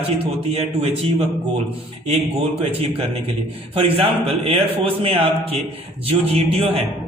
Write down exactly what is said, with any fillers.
बातचीत होती है टू अचीव अ गोल, एक गोल को अचीव करने के लिए। फॉर एग्जाम्पल एयरफोर्स में आपके जो जी टी ओ हैं